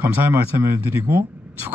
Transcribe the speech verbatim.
감사의 말씀을 드리고